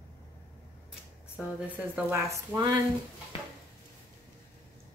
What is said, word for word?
So this is the last one.